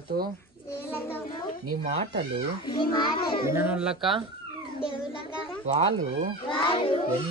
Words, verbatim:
నీ మాటలు విననులక వాళ్ళు